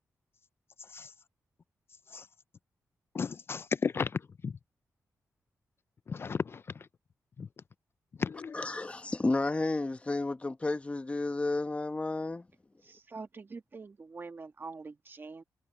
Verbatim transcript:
Raheem, you seen what them Patriots did last night, man? So do you think women only gen